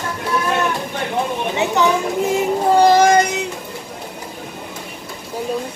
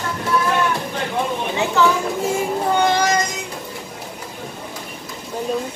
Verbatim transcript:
Mấy con Duyên ơi.